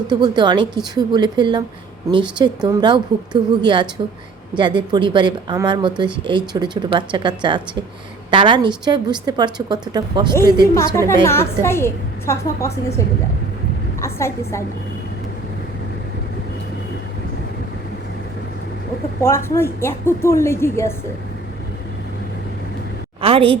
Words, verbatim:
বলতে বলতে অনেক কিছুই বলে ফেললাম। নিশ্চয় তোমরাও ভুক্তভোগী আছো, যাদের পরিবারে আমার মতো এই ছোট ছোট বাচ্চা কাচ্চা আছে, তারা নিশ্চয় বুঝতে পারছো কতটা কষ্ট এদের পিছনে ব্যয় করতে হয়। সবসময় কষ্টে চলে যায়, আশ্রাইতে চাই না। ওকে পড়াশোনায় এত তোর লেগে গেছে। আর এই